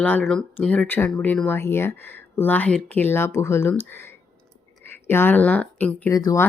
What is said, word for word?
அல்லாளனும் நிகரற்ற அன்புடையனுமாகிய அல்லாஹ்விற்கு எல்லா புகழும். யாரெல்லாம் எங்ககிட்ட துவா